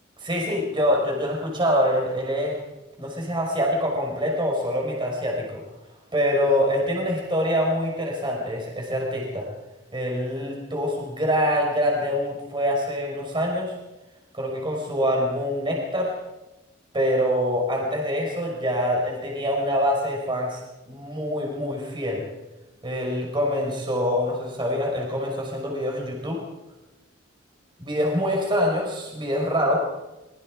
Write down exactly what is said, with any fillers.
Sí, sí, yo, yo, yo lo he escuchado. Él, él es, no sé si es asiático completo o solo mitad asiático, pero él tiene una historia muy interesante, ese, ese artista. Él tuvo su gran, gran debut, fue hace unos años, creo que con su álbum Néctar, pero antes de eso ya él tenía una base de fans muy, muy fiel. Él comenzó, no sé si sabías, él comenzó haciendo videos en YouTube, videos muy extraños, videos raros,